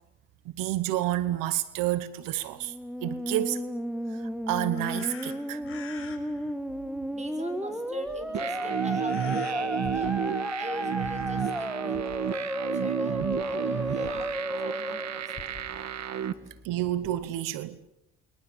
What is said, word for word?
Dijon mustard to the sauce. It gives a nice kick. Dijon mustard, interesting. I have never heard of that. I usually just stick to cheddar or cheddar cheddar cheddar cheddar cheddar. You totally should.